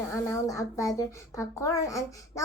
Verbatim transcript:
around a better popcorn, and now